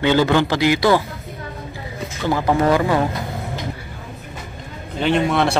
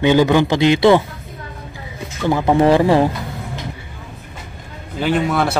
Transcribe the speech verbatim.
May Lebron pa dito. Ito mga pamorma oh. Ayan yung mga nasa